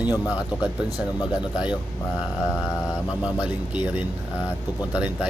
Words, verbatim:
Yung mga katugad friends, ano, magano tayo, ma, uh, mamamalingki rin at uh, pupunta rin tayo